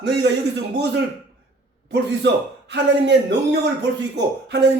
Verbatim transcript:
너희가 여기서 무엇을 볼 수 있어? 하나님의 능력을 볼 수 있고 하나님